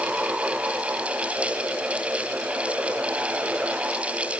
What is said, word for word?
(no speech)